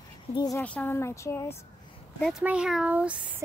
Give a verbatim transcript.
These are some of my chairs. That's my house.